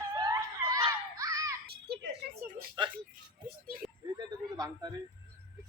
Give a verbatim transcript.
এইটা তো ভাঙতারে